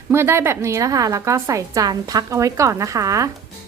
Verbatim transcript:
เมื่อได้แบบนี้แล้วค่ะแล้วก็ใส่จานพักเอาไว้ก่อนนะคะ